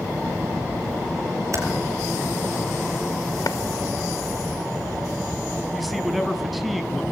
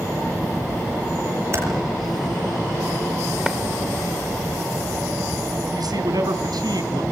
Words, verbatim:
see, whenever fatigue